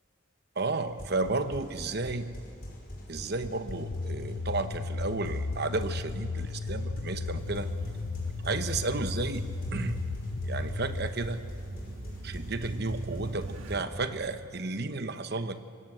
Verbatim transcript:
آه، فبرضه إزاي إزاي برضه آآ طبعًا كان في الأول عداؤه الشديد للإسلام قبل ما يسلم وكده، عايز أسأله إزاي يعني فجأة كده شدتك دي وقوتك وبتاع، فجأة اللين اللي حصل لك